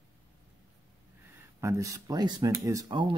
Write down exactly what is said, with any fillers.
My displacement is only